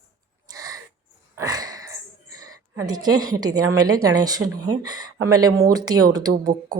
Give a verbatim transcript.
ಅದಕ್ಕೆ ಇಟ್ಟಿದ್ದೀನಿ. ಆಮೇಲೆ ಗಣೇಶನಿಗೆ ಆಮೇಲೆ ಮೂರ್ತಿ ಅವ್ರದ್ದು ಬುಕ್ಕು